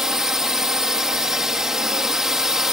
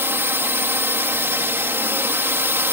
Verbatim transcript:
(no speech)